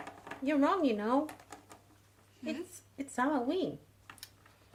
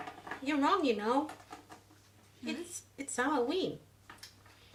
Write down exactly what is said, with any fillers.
Your mom, you know. Mm-hmm. It's it's Halloween.